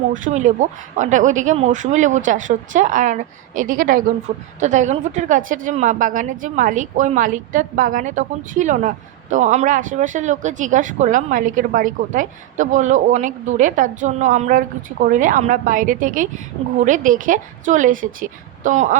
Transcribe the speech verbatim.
মৌসুমি লেবু, ওইদিকে মৌসুমি লেবু চাষ হচ্ছে আর এদিকে ড্রাগন ফ্রুট। তো ড্রাগন ফ্রুটের গাছের যে বাগানের যে মালিক, ওই মালিকটা বাগানে তখন ছিল না। তো আমরা আশেপাশের লোককে জিজ্ঞাসা করলাম মালিকের বাড়ি কোথায়, তো বললো অনেক দূরে, তার জন্য আমরা আর কিছু করিনি, আমরা বাইরে থেকেই ঘুরে দেখে চলে এসেছি। তো